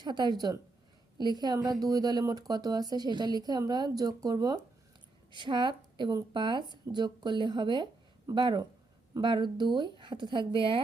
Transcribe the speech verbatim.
সাতাশ জন লিখে আমরা দুই দলে মোট কত আছে সেটা লিখে আমরা যোগ করব। সাত এবং পাঁচ যোগ করলে হবে বারো, বারো দুই হাতে থাকবে এক।